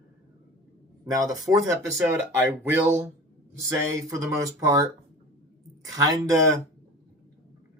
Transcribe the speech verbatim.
Now, the fourth episode, I will say, for the most part, kind of